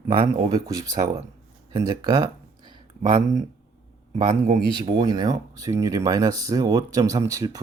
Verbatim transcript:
만 오백구십사 원. 현재가 만, 만공이십오 원이네요. 수익률이 마이너스 오 점 삼칠 퍼센트.